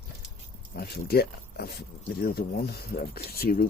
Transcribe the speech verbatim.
I shall get a little one. See